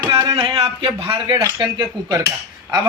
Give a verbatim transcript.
कारण है आपके बाहर के ढक्कन के कुकर का। अब